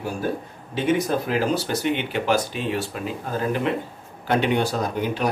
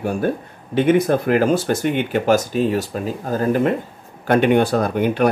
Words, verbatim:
வந்து decrease of ஃப்ரீடமும் specific heat கெப்பாசிட்டியும் use பண்ணி அது ரெண்டுமே கண்டினியூஸாக தான் இருக்கும். இன்டர்னல்